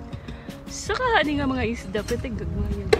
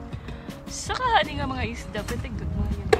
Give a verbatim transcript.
Saka, ano nga mga isda, pwede gagawin.